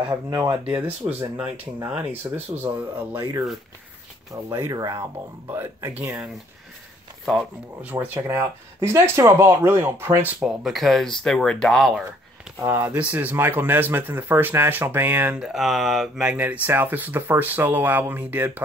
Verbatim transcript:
I have no idea. This was in nineteen ninety, so this was a, a later, a later album. But again, thought it was worth checking out. These next two I bought really on principle because they were a dollar. Uh, this is Michael Nesmith and the First National Band, uh, Magnetic South. This was the first solo album he did.